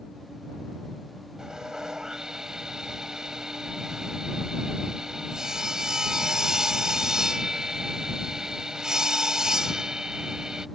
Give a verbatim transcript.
(no speech)